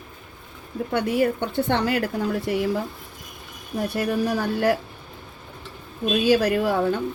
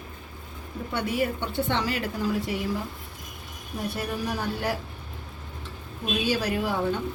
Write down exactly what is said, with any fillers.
ഇത് പതിയെ കുറച്ച് സമയം എടുക്കും നമ്മൾ ചെയ്യുമ്പം എന്ന് വെച്ചാൽ ഇതൊന്ന് നല്ല കുറുകിയ പരുവാവണം.